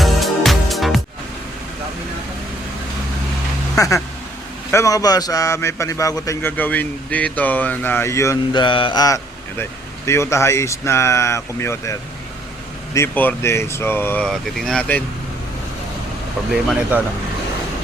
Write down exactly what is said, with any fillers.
Hey mga boss, uh, may panibago tayong gagawin dito na Hyundai, ah, Toyota Hiace na commuter D four D. So titingnan natin problema nito, no?